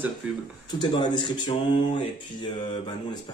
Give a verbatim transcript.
Tout est dans la description et puis euh, bah, nous on espère